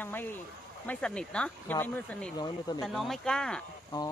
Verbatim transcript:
ยังไม่ไม่สนิทเนาะยังไม่มืดสนิทแต่น้องไม่กล้า